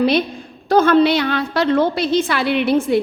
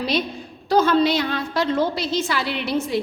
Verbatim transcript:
में, तो हमने यहाँ पर लो पे ही सारी रीडिंग्स ले